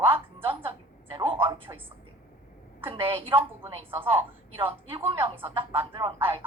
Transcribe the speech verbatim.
와 금전적인 문제로 얽혀 있었대요. 근데 이런 부분에 있어서 이런 일곱 명이서 딱 만들어, 아니,